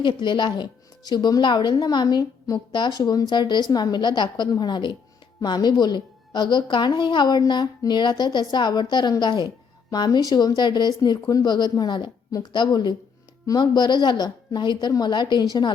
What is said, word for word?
घेतलेला आहे. शुभमला आवडेल ना मामी? मुक्ता शुभमचा ड्रेस मामीला दाखवत म्हणाले. मामी बोलले, अगं का नाही आवडणार? निळा तर त्याचा आवडता रंग आहे. मामी शुभमचा ड्रेस निरखून बघत म्हणाल्या. मुक्ता बोलली, मग बरं झालं, नाहीतर मला टेन्शन आलं